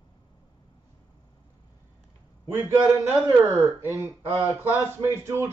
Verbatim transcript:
We've got another in uh, Classmates Dual